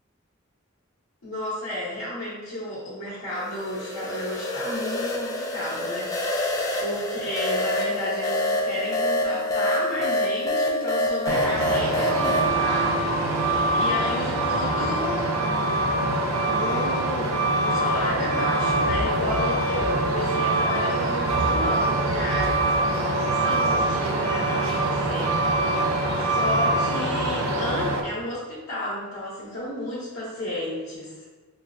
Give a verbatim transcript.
Nossa, é, realmente o, o mercado de trabalhadores está muito complicado, né? Porque, na verdade, eles querem contratar mais gente para sobreviver eles contratar. E, além de tudo, o, o salário é baixo, né? Igual eu comecei a trabalhar com dezenove reais e tantos de treinamento, assim. Só que an- é um hospital, então, assim, são muitos pacientes.